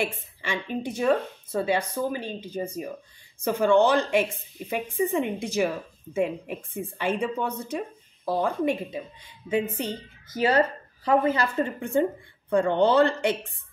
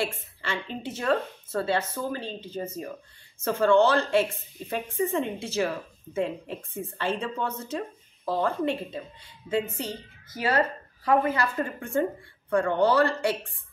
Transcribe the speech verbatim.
x, an integer. So there are so many integers here. So for all x, if x is an integer, then x is either positive or negative. Then see here how we have to represent. For all x,